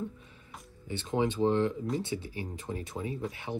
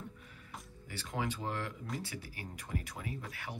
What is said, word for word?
These coins were minted in twenty twenty, but held